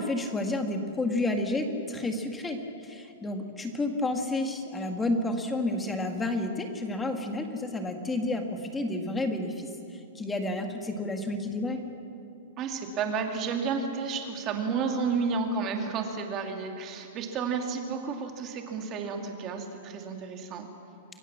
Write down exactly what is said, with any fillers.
fait de choisir des produits allégés très sucrés. Donc, tu peux penser à la bonne portion, mais aussi à la variété. Tu verras au final que ça, ça va t'aider à profiter des vrais bénéfices qu'il y a derrière toutes ces collations équilibrées. Ouais, c'est pas mal. Puis j'aime bien l'idée, je trouve ça moins ennuyant quand même quand c'est varié. Mais je te remercie beaucoup pour tous ces conseils en tout cas, c'était très intéressant.